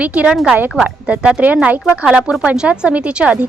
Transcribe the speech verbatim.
किरण गायकवाड, दत्तात्रेय नाईक व खालापूर पंचायत समितीचे अधिकारी